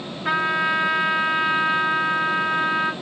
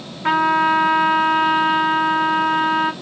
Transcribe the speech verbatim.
(no speech)